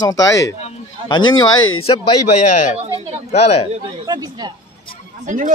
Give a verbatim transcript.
song tai. Anjing nyuai, sebai bayar. Tahu? Anjing